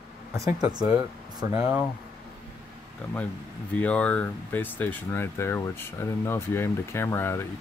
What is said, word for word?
I think that's it for now. Got my V R base station right there, which I didn't know if you aimed a camera at it, you